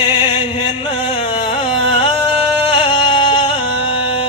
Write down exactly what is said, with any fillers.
है ना